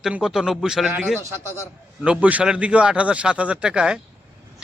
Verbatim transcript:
কত নব্বই সালের দিকে নব্বই সালের দিকেও আট হাজার সাত হাজার টাকায়